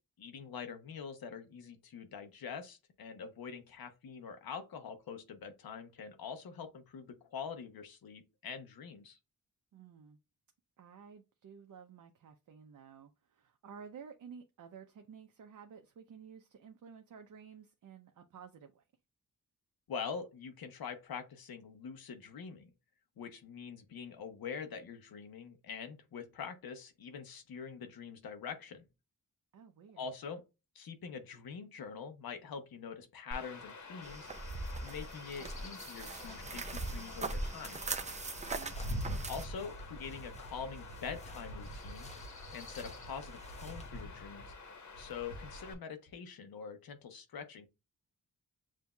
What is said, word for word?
Eating lighter meals that are easy to digest and avoiding caffeine or alcohol close to bedtime can also help improve the quality of your sleep and dreams. Hmm. I do love my caffeine though. Are there any other techniques or habits we can use to influence our dreams in a positive way? Well, you can try practicing lucid dreaming, which means being aware that you're dreaming and, with practice, even steering the dream's direction. Oh, weird. Also, keeping a dream journal might help you notice patterns and themes, making it easier to shape your dreams over time. Also, creating a calming bedtime routine can set a positive tone for your dreams, so consider meditation or gentle stretching.